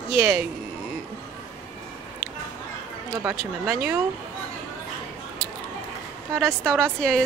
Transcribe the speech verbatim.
Jej. Zobaczymy menu. Ta restauracja jest